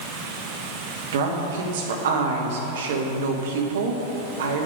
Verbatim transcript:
Dark pits for eyes showing no pupil,